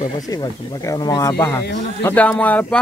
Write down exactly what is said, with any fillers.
Pues, pues sí, para que no van a bajar. No te vamos a dar paja.